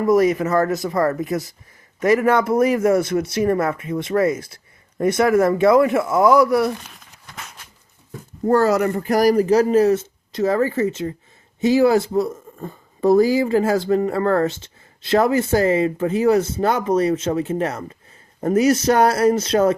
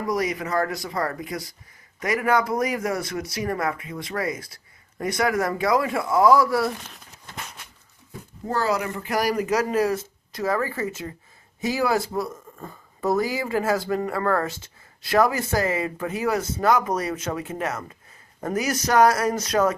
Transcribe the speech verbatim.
unbelief and hardness of heart, because they did not believe those who had seen him after he was raised. And he said to them, "Go into all the world and proclaim the good news to every creature. He who has be- believed and has been immersed shall be saved, but he who has not believed shall be condemned. And these signs shall